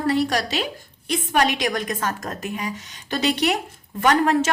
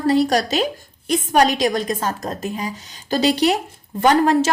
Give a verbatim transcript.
नहीं करते, इस वाली टेबल के साथ करते हैं। तो देखिए वन वन जा